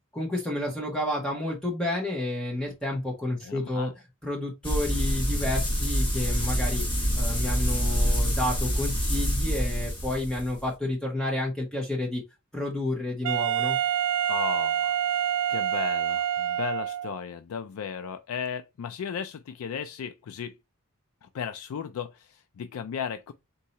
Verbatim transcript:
Con questo me la sono cavata molto bene e nel tempo ho Meno conosciuto male. produttori diversi che magari, uhm, mi hanno dato consigli e poi mi hanno fatto ritornare anche il piacere di produrre di nuovo, no? Oh, che bello, bella storia, davvero. Ehm, ma se io adesso ti chiedessi, così per assurdo, di cambiare co